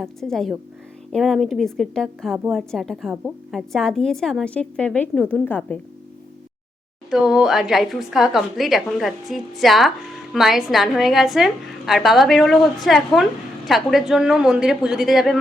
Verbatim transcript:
লাগছে। যাই হোক, এবার আমি একটু বিস্কিটটা খাবো আর চাটা খাবো। আর চা দিয়েছে আমার সেই ফেভারিট নতুন কাপে। তো আর ড্রাই ফ্রুটস খাওয়া কমপ্লিট, এখন খাচ্ছি চা। মায়ের স্নান হয়ে গেছে আর বাবা বেরোলো হচ্ছে এখন ঠাকুরের জন্য মন্দিরে পুজো দিতে যাবে।